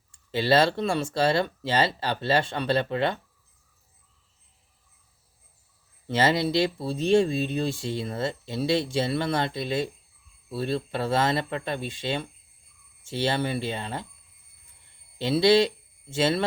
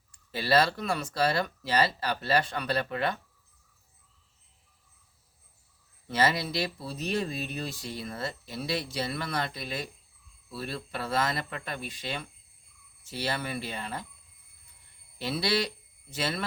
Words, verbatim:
എല്ലാവർക്കും നമസ്കാരം. ഞാൻ അഭിലാഷ് അമ്പലപ്പുഴ. ഞാൻ എൻ്റെ പുതിയ വീഡിയോ ചെയ്യുന്നത് എൻ്റെ ജന്മനാട്ടിലെ ഒരു പ്രധാനപ്പെട്ട വിഷയം ചെയ്യാൻ വേണ്ടിയാണ്. എൻ്റെ ജന്മ